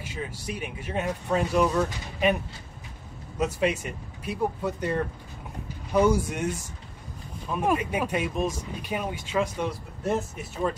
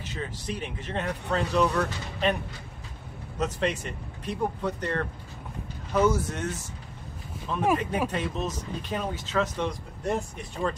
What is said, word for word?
extra seating because you're gonna have friends over, and let's face it, people put their hoses on the picnic tables. You can't always trust those, but this is your